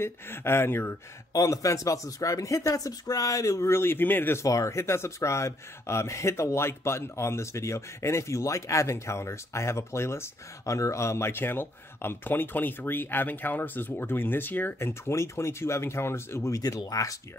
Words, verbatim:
it and you're on the fence about subscribing, hit that subscribe. It really, if you made it this far, hit that subscribe, um, hit the like button on this video. And if you like advent calendars, I have a playlist under uh, my channel. Um, twenty twenty-three advent calendars is what we're doing this year, and twenty twenty-two advent calendars is what we did last year.